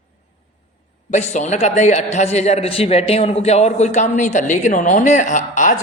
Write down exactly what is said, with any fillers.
भाई शौनक कहते हैं अट्ठासी हजार ऋषि बैठे हैं, उनको क्या और कोई काम नहीं था, लेकिन उन्होंने आज